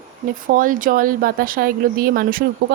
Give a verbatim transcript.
মানে ফল জল বাতাসা এগুলো দিয়ে মানুষের উপকার